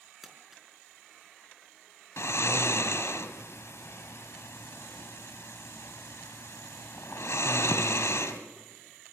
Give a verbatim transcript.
(no speech)